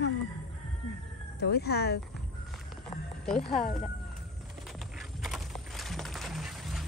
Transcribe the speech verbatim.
Tuổi thơ, tuổi thơ đó.